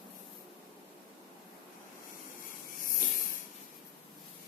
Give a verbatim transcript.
(no speech)